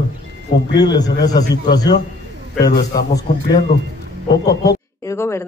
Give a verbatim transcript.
cumplirles en esa situación, pero estamos cumpliendo poco a poco. El gobernador